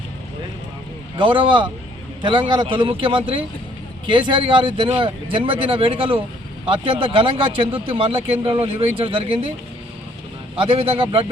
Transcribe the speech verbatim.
గౌరవ తెలంగాణ తొలి ముఖ్యమంత్రి కేసీఆర్ గారి జన్మదిన వేడుకలు అత్యంత ఘనంగా చందుర్తి మండల కేంద్రంలో నిర్వహించడం జరిగింది. అదేవిధంగా బ్లడ్